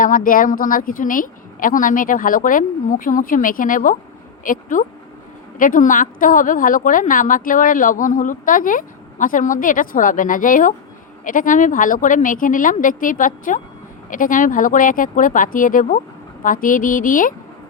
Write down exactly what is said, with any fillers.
আমার দেওয়ার মতন আর কিছু নেই। এখন আমি এটা ভালো করে মুখে মুখে মেখে নেব। একটু এটা একটু মাখতে হবে ভালো করে, না মাখলে পরে লবণ হলুদটা যে মাছের মধ্যে এটা ছড়াবে না। যাই হোক, এটাকে আমি ভালো করে মেখে নিলাম, দেখতেই পাচ্ছ। এটাকে আমি ভালো করে এক এক করে পাতিয়ে দেব। পাতিয়ে দিয়ে দিয়ে